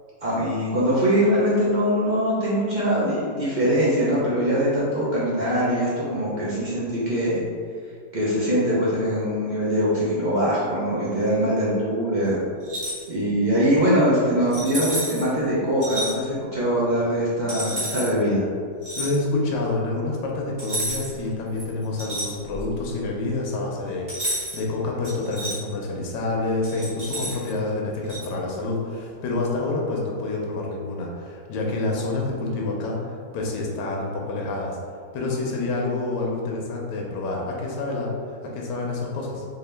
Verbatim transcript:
Y cuando fui, realmente no no noté mucha di diferencia, ¿no? Pero ya de tanto caminar y esto, como que sí sentí que que se siente, pues, en un nivel de oxígeno bajo, ¿no? Que te da mal de altura. Y ahí, bueno, este, nos dieron, este, mate de coca, no sé si has escuchado hablar de esta de esta bebida. Lo he escuchado, en algunas partes de Colombia sí también tenemos algunos productos y bebidas a base de, de coca, pues totalmente comercializables e incluso con propiedades benéficas para la salud. Pero hasta ahora pues no he podido probar ninguna, ya que las zonas de cultivo acá pues sí están un poco alejadas. Pero sí sería algo, algo interesante de probar. ¿A qué sabe la, a qué saben esas cosas?